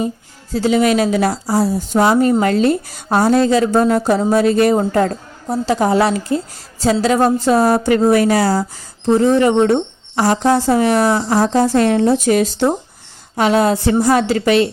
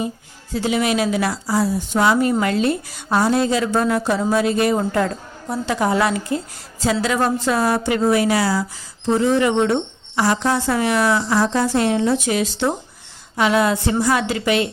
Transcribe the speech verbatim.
శిథిలమైనందున ఆ స్వామి మళ్ళీ ఆలయ గర్భాన కనుమరుగే ఉంటాడు. కొంతకాలానికి చంద్రవంశ ప్రభువైన పురూరవుడు ఆకాశ ఆకాశయంలో చేస్తూ అలా సింహాద్రిపై